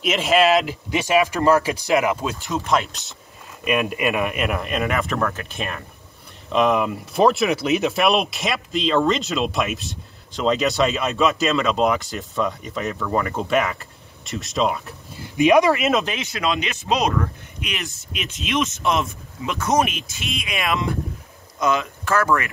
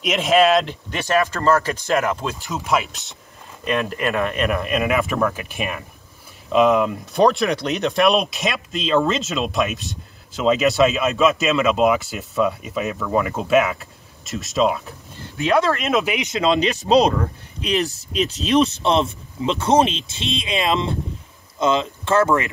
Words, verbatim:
It had this aftermarket setup with two pipes and, and, a, and, a, and an aftermarket can. Um, fortunately, the fellow kept the original pipes, so I guess I, I got them in a box if, uh, if I ever want to go back to stock. The other innovation on this motor is its use of Mikuni T M uh, carburetor.